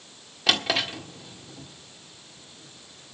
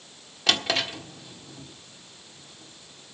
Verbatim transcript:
(no speech)